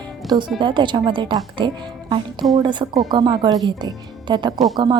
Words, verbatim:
तो सुद्धा त्याच्यामध्ये टाकते आणि थोडंसं कोकम आगळ घेते. ते आता कोकम